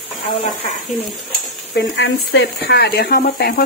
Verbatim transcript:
เอาละค่ะที่นี่เป็นอันเสร็จค่ะเดี๋ยวเข้ามาแต่ง